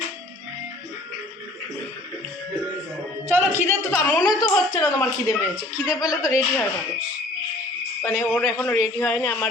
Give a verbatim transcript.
চলো, খিদে তো মনে তো হচ্ছে না তোমার খিদে পেয়েছে। খিদে পেলে তো রেডি হয় মানুষ, মানে ওর এখনো রেডি হয়নি। আমার